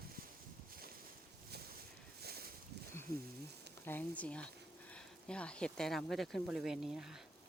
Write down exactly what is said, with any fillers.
แรงจริงค่ะนี่ค่ะเห็ดแต่ดำก็จะขึ้นบริเวณนี้นะคะ